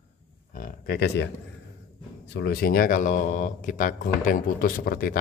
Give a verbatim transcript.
Nah, oke guys ya, solusinya kalau kita gunting putus seperti tadi